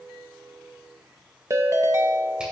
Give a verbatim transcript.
(no speech)